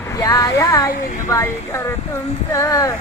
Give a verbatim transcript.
या या येईन बाई घर तुमचं